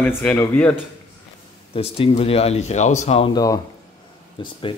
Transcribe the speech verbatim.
Jetzt renoviert. Das Ding will ja eigentlich raushauen da, das Bett.